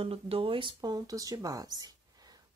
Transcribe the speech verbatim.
dois pontos de base.